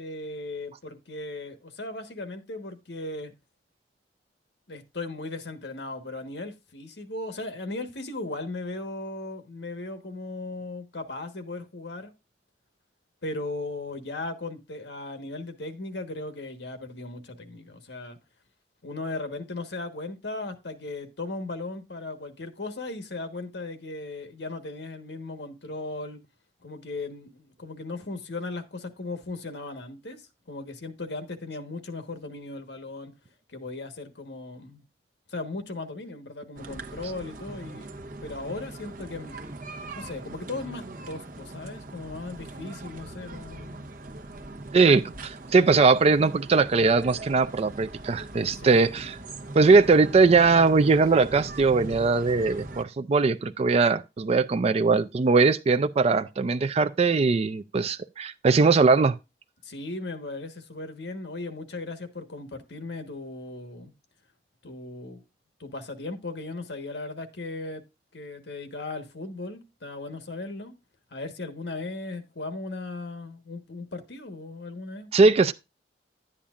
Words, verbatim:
Eh, porque, o sea, básicamente porque estoy muy desentrenado, pero a nivel físico, o sea, a nivel físico igual me veo, me veo como capaz de poder jugar, pero ya con te- a nivel de técnica creo que ya he perdido mucha técnica. O sea, uno de repente no se da cuenta hasta que toma un balón para cualquier cosa y se da cuenta de que ya no tenías el mismo control, como que, como que no funcionan las cosas como funcionaban antes, como que siento que antes tenía mucho mejor dominio del balón, que podía hacer como, o sea, mucho más dominio, en verdad, como control y todo, y, pero ahora siento que, no sé, como que todo es más tosco, ¿sabes? Como más difícil, no sé. Sí, sí, pues se va perdiendo un poquito la calidad, más que nada por la práctica. Este, pues fíjate, ahorita ya voy llegando a la casa, tío, venía de, de jugar fútbol y yo creo que voy a, pues voy a comer igual. Pues me voy despidiendo para también dejarte y pues ahí seguimos hablando. Sí, me parece súper bien. Oye, muchas gracias por compartirme tu, tu, tu pasatiempo, que yo no sabía la verdad que, que te dedicabas al fútbol. Está bueno saberlo. A ver si alguna vez jugamos una, un, un partido o alguna vez. Sí, que